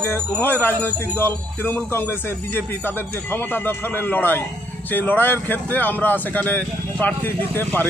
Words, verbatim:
যে উভয় রাজনৈতিক দল তৃণমূল কংগ্রেসের বিজেপি তাদের যে ক্ষমতা দখলের লড়াই সেই লড়াইয়ের ক্ষেত্রে আমরা সেখানে প্রার্থী দিতে পারি।